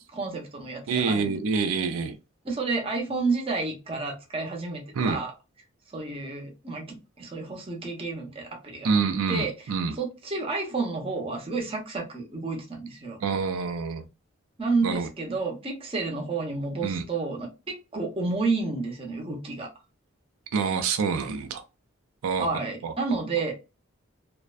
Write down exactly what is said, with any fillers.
コンセプトのやつええがあるんです。ええええ。で、それ iPhone 時代から使い始めてうん。た、そういう、まあ、そういう歩数計ゲームみたいなアプリがあって、うんうんうん、そっち iPhone の方はすごいサクサク動いてたんですよ。なんですけど、ピクセルの方に戻すと、うん、結構重いんですよね、動きが。ああ、そうなんだ。はい。なので、